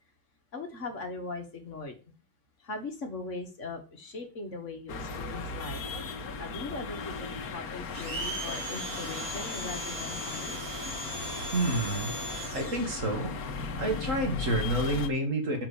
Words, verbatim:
I would have otherwise ignored. Hobbies have a ways of shaping the way you experience life. Have you ever taken pottery purely for inspiration rather than fun? Hmm, I think so. I tried journaling mainly to